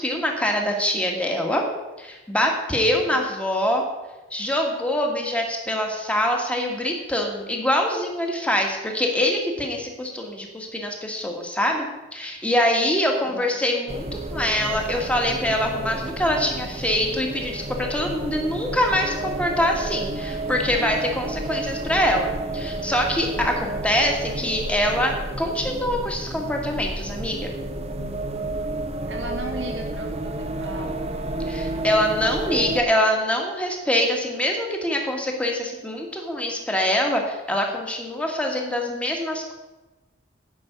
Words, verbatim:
cuspiu na cara da tia dela, bateu na avó, jogou objetos pela sala, saiu gritando, igualzinho ele faz, porque ele que tem esse costume de cuspir nas pessoas, sabe? E aí eu conversei muito com ela, eu falei pra ela arrumar tudo que ela tinha feito e pedir desculpa pra todo mundo e nunca mais se comportar assim, porque vai ter consequências pra ela. Só que acontece que ela continua com esses comportamentos, amiga. Ela não liga pra Ela não liga, ela não respeita, assim, mesmo que tenha consequências muito ruins para ela, ela continua fazendo as mesmas